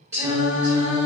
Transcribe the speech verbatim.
Time.